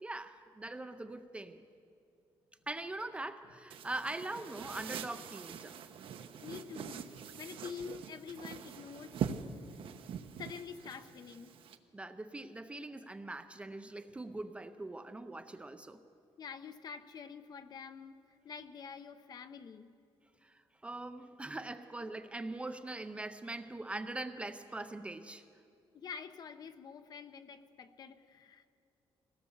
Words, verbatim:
Yeah, that is one of the good thing. And uh, you know that uh, I love no underdog teams. Me too. When a team everyone ignores suddenly starts winning. The the feel the feeling is unmatched, and it's like too good vibe to wa- you know watch it also. Yeah, you start cheering for them like they are your family. Um, of course, like emotional investment to one hundred and plus percentage. Yeah, it's always more fun when the expected